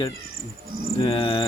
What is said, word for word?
uh,